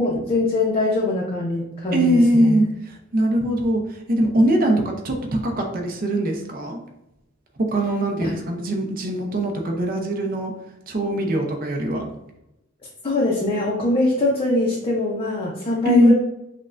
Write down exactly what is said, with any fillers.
もう全然大丈夫な感じ感えじですね。え、なるほど。え、でもお値段とかってちょっと高かったりするんですか？他の、なんていうんですか、地地元のとかブラジルの調味料とかよりは。そうですね。お米一つにしてもまあ3え倍ぐらいえ